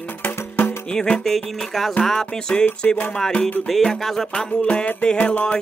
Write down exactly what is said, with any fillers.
Inventei de me casar, pensei de ser bom marido. Dei a casa pra mulher, dei relógio